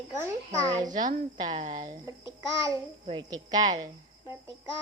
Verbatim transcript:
Horizontal. Horizontal. Vertical. Vertical. Vertical.